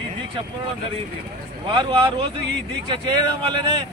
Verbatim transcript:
ఈ దీక్ష పూర్వం జరిగింది. వారు ఆ రోజు ఈ దీక్ష చేయడం వల్లనే